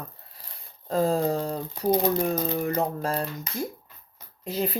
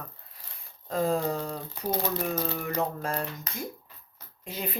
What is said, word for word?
euh, pour le lendemain midi. Et j'ai fait